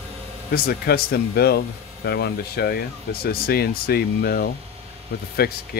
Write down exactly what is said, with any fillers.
This is a custom build that I wanted to show you. This is a C N C mill with a fixed